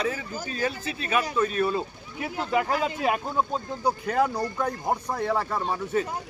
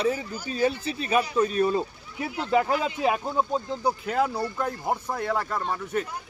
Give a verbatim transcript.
এর দুটি এলসিটি ঘাট তৈরি হলো, কিন্তু দেখা যাচ্ছে এখনো পর্যন্ত খেয়া নৌকাই ভরসা এলাকার মানুষের।